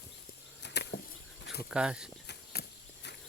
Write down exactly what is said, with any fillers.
Suka